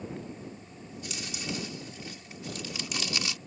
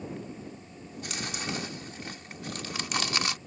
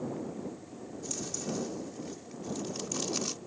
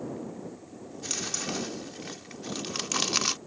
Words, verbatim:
(no speech)